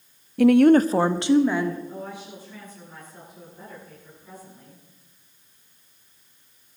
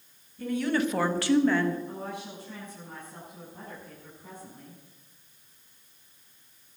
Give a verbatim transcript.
In a uniform, two men. Oh, I shall transfer myself to a better paper presently.